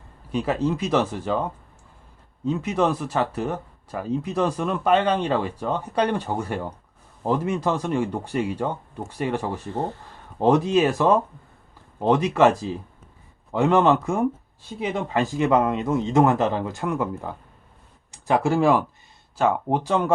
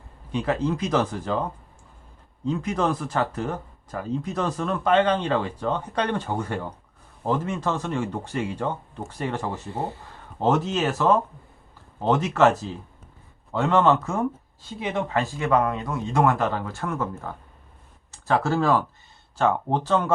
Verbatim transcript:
그러니까 임피던스죠. 임피던스 차트. 자, 임피던스는 빨강이라고 했죠. 헷갈리면 적으세요. 어드미턴스는 여기 녹색이죠. 녹색이라 적으시고, 어디에서 어디까지 얼마만큼 시계이동, 반시계 방향이동 이동한다라는 걸 찾는 겁니다. 자, 그러면 자, 오 점과